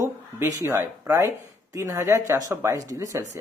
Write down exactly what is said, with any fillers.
খুব বেশি হয়, প্রায় তিন হাজার চারশো বাইশ ডিগ্রি সেলসিয়াস।